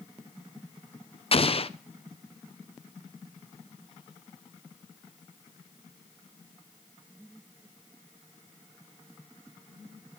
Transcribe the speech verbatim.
(no speech)